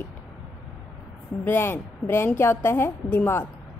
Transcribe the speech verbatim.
Brain, brain क्या होता है? दिमाग।